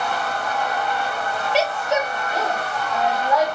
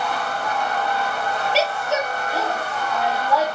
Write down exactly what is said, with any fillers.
Mister Phillips, I'd like